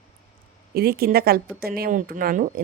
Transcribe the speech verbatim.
ఇది కింద కలుపుతూనే ఉంటున్నాను.